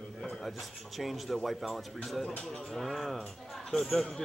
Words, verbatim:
I just changed the white balance preset. Ah, so it doesn't do